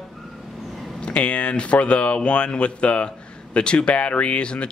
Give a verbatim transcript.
And for the one with the, the two batteries and the